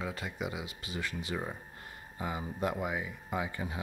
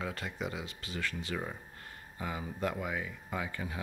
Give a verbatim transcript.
I'm going to take that as position zero. Um, that way I can have